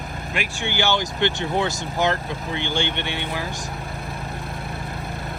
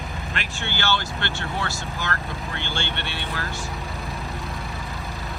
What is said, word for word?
Make sure you always put your horse in park before you leave it anywhere.